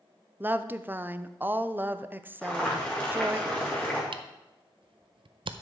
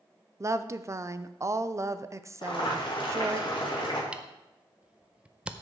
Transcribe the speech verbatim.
Love divine, all love excelling, joy